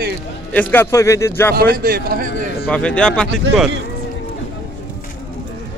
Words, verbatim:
Esse gato foi vendido já, foi? Pra vender, pra vender. É pra vender a partir de quanto?